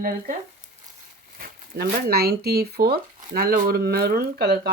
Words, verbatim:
இருக்கு number ninety four. நல்ல ஒரு மெரூன் கலர்